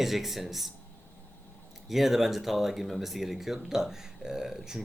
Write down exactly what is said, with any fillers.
diyeceksiniz. Yine de bence Talha girmemesi gerekiyordu da e, çünkü